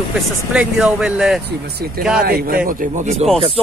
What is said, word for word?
Questa splendida Opel sì, ma sì, Kadett disposto.